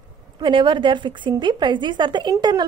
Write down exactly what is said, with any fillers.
whenever they are fixing the price. These are the internal